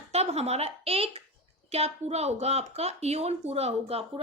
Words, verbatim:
तब हमारा एक क्या पूरा होगा, आपका इयोन पूरा होगा। पूरा